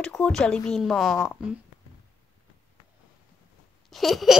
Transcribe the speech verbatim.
to call Jellybean Mom.